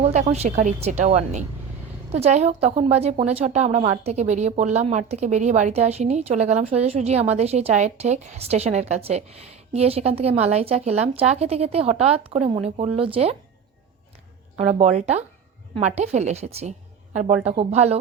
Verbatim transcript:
বলতে এখন শেখার ইচ্ছেটাও আর নেই। তো যাই হোক, তখন বাজে পৌনে ছটা, আমরা মাঠ থেকে বেরিয়ে পড়লাম। মাঠ থেকে বেরিয়ে বাড়িতে আসিনি, চলে গেলাম সোজাসুজি আমাদের সেই চায়ের ঠেক স্টেশনের কাছে। গিয়ে সেখান থেকে মালাই চা খেলাম। চা খেতে খেতে হঠাৎ করে মনে পড়লো যে আমরা বলটা মাঠে ফেলে এসেছি, আর বলটা খুব ভালো।